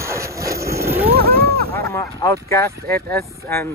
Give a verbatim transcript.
Arma Outcast eight S and